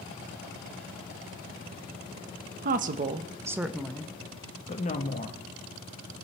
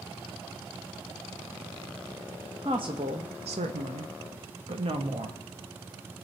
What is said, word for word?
Possible, certainly, but no more.